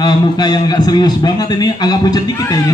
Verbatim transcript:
Uh, muka yang gak serius banget ini, agak pucat dikit kayaknya.